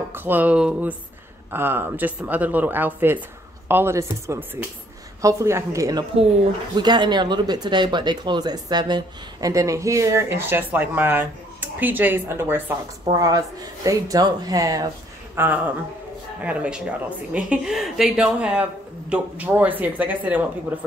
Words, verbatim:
clothes, um, just some other little outfits. All of this is swimsuits. Hopefully I can get in the pool. We got in there a little bit today, but they close at seven. And then in here, it's just like my P Js, underwear, socks, bras. They don't have, um, I gotta make sure y'all don't see me. They don't have drawers here because like I said, I want people to